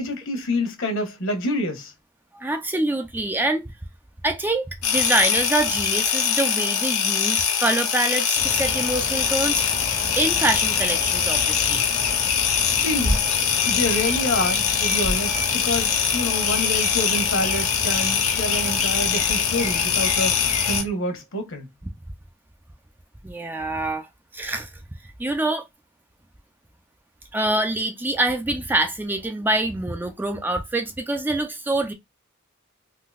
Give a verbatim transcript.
immediately feels kind of luxurious. Absolutely. And I think designers are geniuses the way they use color palettes to set emotional tones in fashion collections, obviously. See, they really are, to be honest, because you know one well-chosen palette can tell an entire different story without a single word spoken. Yeah. You know, uh, lately I have been fascinated by monochrome outfits because they look so